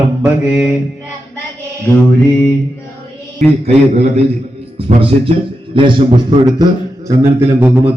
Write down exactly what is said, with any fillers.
ത്രംബകേ ഗൗരി. കൈ വെള്ളത്തിൽ സ്പർശിച്ച് ലേശം പുഷ്പം എടുത്ത് ചന്ദനത്തിലും കുങ്കുമ